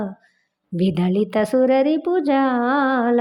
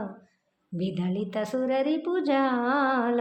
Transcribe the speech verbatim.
విదళిత సురరిపుజాల